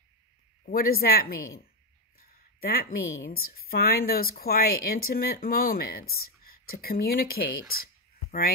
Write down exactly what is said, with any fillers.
What does that mean? That means find those quiet, intimate moments to communicate, right?